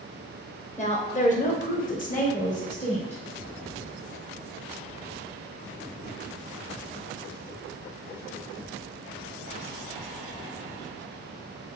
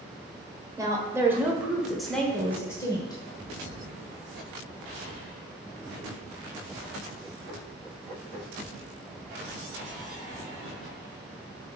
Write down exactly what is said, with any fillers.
Now, there is no proof that Snakeville is extinct.